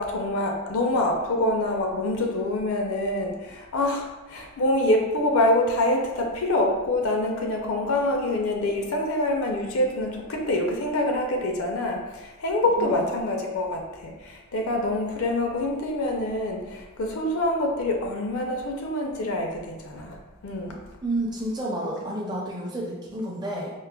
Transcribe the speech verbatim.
정말 너무 아프거나 막 몸져 누우면은 아 몸이 예쁘고 말고 다이어트 다 필요 없고 나는 그냥 건강하게 그냥 내 일상생활만 유지해두면 좋겠다 이렇게 생각을 하게 되잖아. 행복도 마찬가지인 것 같아. 내가 너무 불행하고 힘들면은 그 소소한 것들이 얼마나 소중한지를 알게 되잖아. 음. 음 진짜 맞아. 아니 나도 요새 느낀 건데